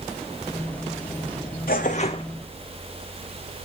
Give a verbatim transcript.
(no speech)